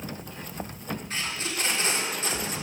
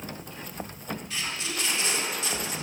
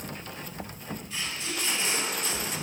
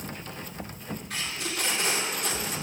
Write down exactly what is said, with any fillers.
(no speech)